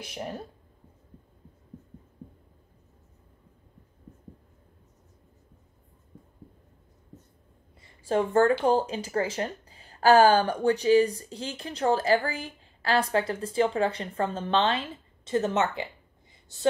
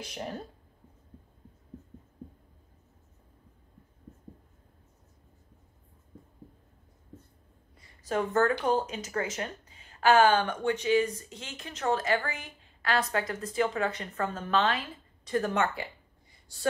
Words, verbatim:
So vertical integration, um, which is he controlled every aspect of the steel production from the mine to the market. So